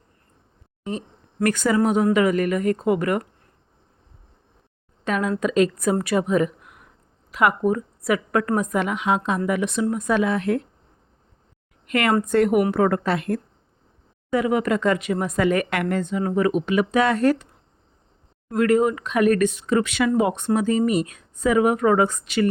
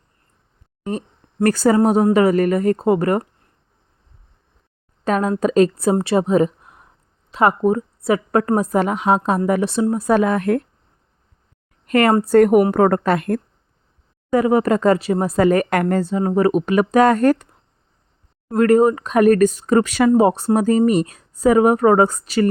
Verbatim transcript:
मिक्सरमधून दळलेलं हे खोबरं, त्यानंतर एक चमचाभर ठाकूर चटपट मसाला, हा कांदा लसूण मसाला आहे. हे आमचे होम प्रोडक्ट आहेत. सर्व प्रकारचे मसाले ॲमेझॉनवर उपलब्ध आहेत. व्हिडिओ खाली डिस्क्रिप्शन बॉक्समध्ये मी सर्व प्रोडक्ट्सची